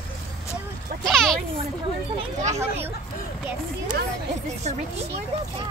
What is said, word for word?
What's up, Lauren? You want to tell her something? Can I help you? Yes. Is this for Ricky?